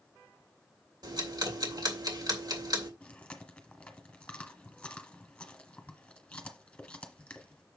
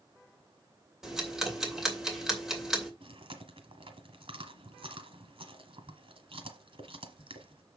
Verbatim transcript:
(no speech)